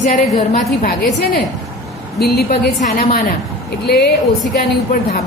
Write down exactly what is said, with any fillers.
જ્યારે ઘરમાંથી ભાગે છે ને બિલ્લી પગે છાના માના એટલે ઓશિકાની ઉપર ધાબા